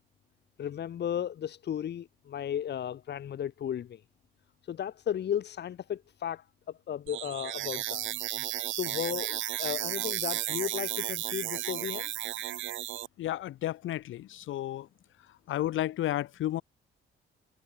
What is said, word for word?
remember the story my uh, grandmother told me. So that's the real scientific fact ab- ab- uh, about that. So wo- uh, anything that you would like to conclude before we end? Yeah, uh, definitely. So I would like to add few more